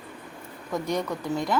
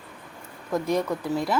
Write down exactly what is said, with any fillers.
కొద్దిగా కొత్తిమీర,